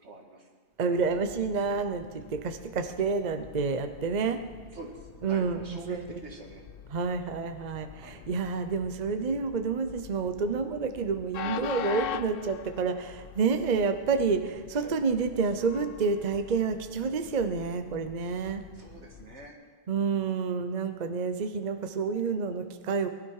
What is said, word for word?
変わります。あ、羨ましいなーなんて言って貸して貸してなんてやってね。そうです。うはい、ん、衝撃的でしたね。はいはいはい。いやーでもそれでも子供たちも大人もだけどもインドアが多くなっちゃったからねえ、やっぱり外に出て遊ぶっていう体験は貴重ですよね、これね。そうですね。うーん、なんかね、ぜひなんかそういうのの機会を